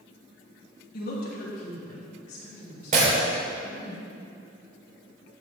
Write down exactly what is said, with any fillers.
He looked at her keenly, expecting response.